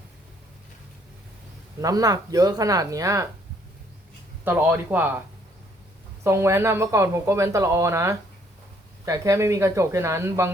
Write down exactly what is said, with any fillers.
น้ำหนักเยอะขนาดเนี้ยตลอดีกว่าทรงแว้นนะเมื่อก่อนผมก็แว้นตลอนะแต่แค่ไม่มีกระจกแค่นั้นบาง